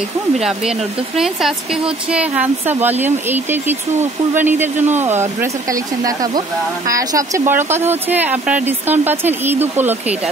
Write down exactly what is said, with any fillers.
দেখুন রাবিয়া নূর। তো ফ্রেন্ডস আজকে হচ্ছে হামসা ভলিউম এইট এর কিছু কুরবানি ঈদের জন্য ড্রেসের কালেকশন দেখাবো। আর সবচেয়ে বড় কথা হচ্ছে আপনারা ডিসকাউন্ট পাচ্ছেন ঈদ উপলক্ষে। এটা